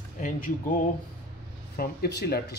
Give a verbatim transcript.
and you go from ipsilateral